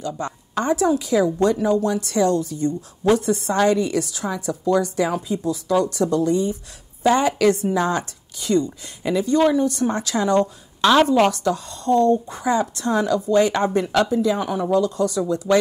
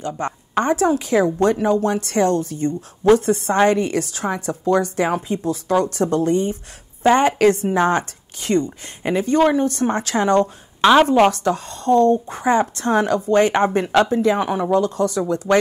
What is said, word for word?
about. I don't care what no one tells you, what society is trying to force down people's throat to believe. Fat is not cute. And if you are new to my channel, I've lost a whole crap ton of weight. I've been up and down on a roller coaster with weight.